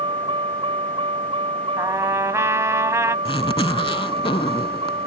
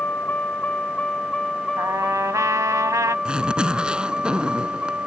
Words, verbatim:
(no speech)